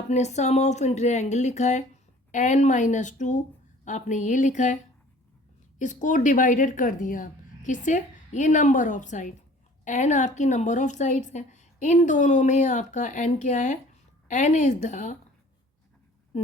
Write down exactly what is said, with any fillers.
आपने सम of inter angle लिखा है, एन माइनस टू आपने ये लिखा है, इसको डिवाइडेड कर दिया किससे, ये नंबर ऑफ साइड, एन आपकी नंबर ऑफ साइड्स हैं, इन दोनों में आपका एन क्या है, एन इज़ द